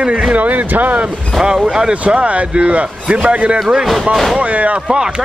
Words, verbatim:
You know, anytime uh, I decide to uh, get back in that ring with my boy A R Fox,